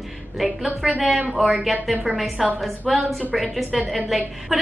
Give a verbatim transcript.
like look for them or get them for myself as well. I'm super interested and like put